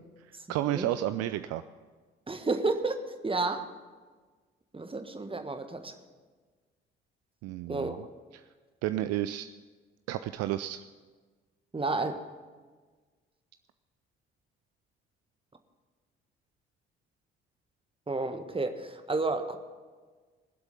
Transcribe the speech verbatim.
Komme ich aus Amerika? Ja. Du bist jetzt schon wärmer mit das. Hm. So. Bin ich Kapitalist? Nein. Oh, okay. Also